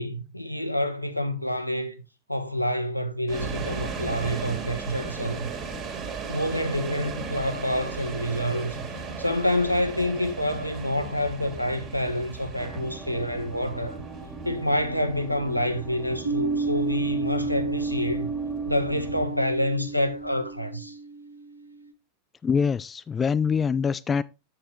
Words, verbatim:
E- Earth become planet of life, but we remain a planet of responsibility. Okay, today's uh, call is beloved. Sometimes I think if Earth did not have the right balance of atmosphere and water, it might have become like Venus too. So we must appreciate the gift of balance that Earth has. Yes, when we understand